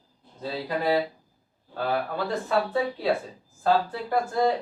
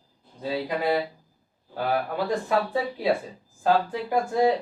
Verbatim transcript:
যে এখানে আমাদের সাবজেক্ট কি আছে, সাবজেক্ট আছে